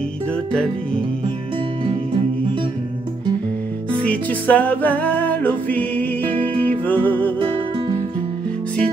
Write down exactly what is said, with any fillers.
de ta vie. Si tu savais le vivre,